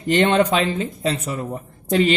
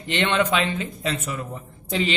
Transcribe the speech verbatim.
ये हमारा finally answer हुआ। चलिए